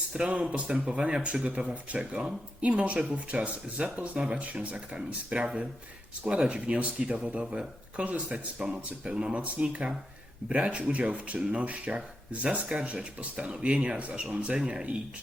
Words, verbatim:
stroną postępowania przygotowawczego i może wówczas zapoznawać się z aktami sprawy, składać wnioski dowodowe, korzystać z pomocy pełnomocnika, brać udział w czynnościach, zaskarżać postanowienia, zarządzenia i